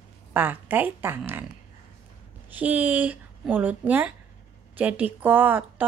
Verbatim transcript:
pakai tangan. Hi, mulutnya jadi kotor.